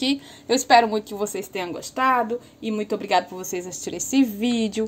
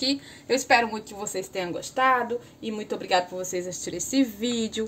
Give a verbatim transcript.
aqui. Eu espero muito que vocês tenham gostado e muito obrigada por vocês assistirem esse vídeo.